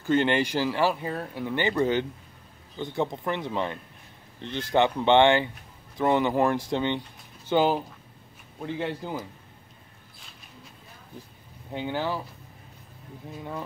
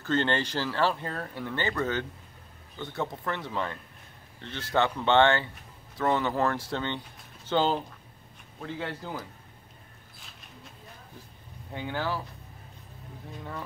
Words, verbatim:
Kuya Nation, out here in the neighborhood with a couple friends of mine. They're just stopping by, throwing the horns to me. So, what are you guys doing? Just hanging out? Just hanging out?